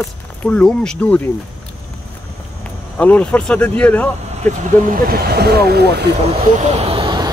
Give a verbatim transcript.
كلهم مشدودين. الو الفرصه ديالها كتبدا من داك كتبدا هو كيبان الخطوط